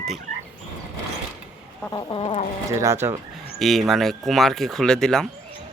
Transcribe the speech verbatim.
যে রাজা ই মানে কুমারকে খুলে দিলাম,